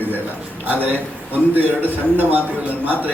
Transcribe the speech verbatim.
ಇದೆಲ್ಲ. ಆದರೆ ಒಂದು ಎರಡು ಸಣ್ಣ ಮಾತುಗಳನ್ನು ಮಾತ್ರ